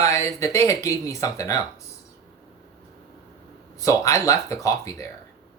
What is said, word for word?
that they had gave me something else. So I left the coffee there.